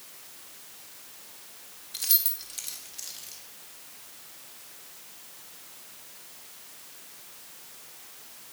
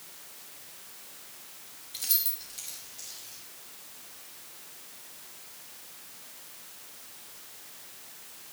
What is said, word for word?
(no speech)